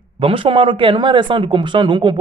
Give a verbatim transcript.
Vamos formar o quê? Numa reação de combustão de um composto